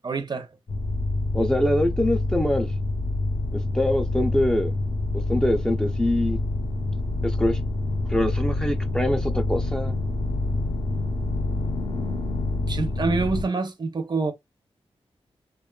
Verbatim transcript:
ahorita. O sea, la de ahorita no está mal. Está bastante, bastante decente, sí. Es crush. Pero la Salma Hayek Prime es otra cosa. Sien- A mí me gusta más un poco